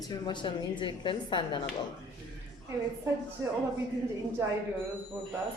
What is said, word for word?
Şimdi maşanın inceliklerini senden alalım. Evet, saçı olabildiğince ince ayırıyoruz burada.